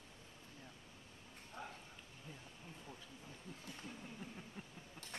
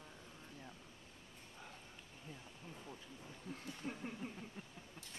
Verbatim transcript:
Yeah. Yeah, unfortunately.